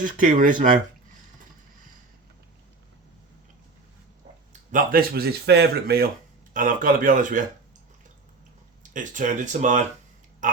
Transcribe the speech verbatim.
Just keeping this now. That this was his favourite meal, and I've got to be honest with you, it's turned into mine.